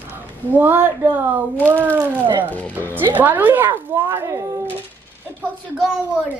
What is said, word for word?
What the world? Why do we have water? Oh, it's supposed to go in water.